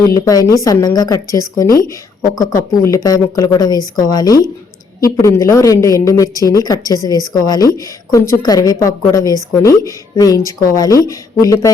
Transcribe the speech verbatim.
ఉల్లిపాయని సన్నంగా కట్ చేసుకొని ఒక కప్పు ఉల్లిపాయ ముక్కలు కూడా వేసుకోవాలి. ఇప్పుడు ఇందులో రెండు ఎండుమిర్చిని కట్ చేసి వేసుకోవాలి. కొంచెం కరివేపాకు కూడా వేసుకొని వేయించుకోవాలి. ఉల్లిపాయ